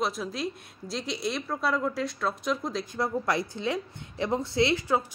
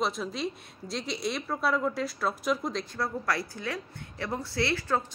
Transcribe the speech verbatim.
अच्छी जे कि एई प्रकार गोटे स्ट्रक्चर को देखा पाई एवं से स्ट्रक्चर